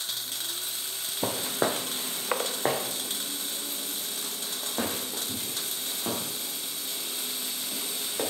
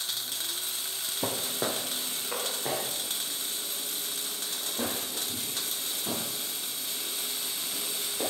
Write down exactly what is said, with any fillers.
(no speech)